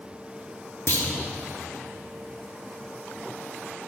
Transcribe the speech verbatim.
(no speech)